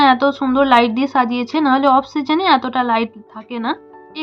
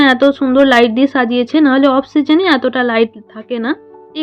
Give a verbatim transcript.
এত সুন্দর লাইট দিয়ে সাজিয়েছে, নাহলে অফ সিজনে এতটা লাইট থাকে না।